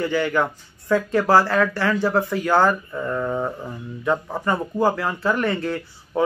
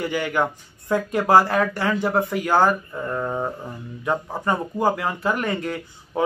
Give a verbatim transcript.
हो जाएगा। फैक्ट के बाद एट द एंड जब एफ आई आर जब अपना वकूआ बयान कर लेंगे और